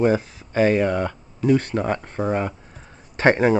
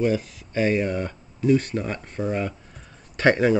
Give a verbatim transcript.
with a uh, noose knot for uh, tightening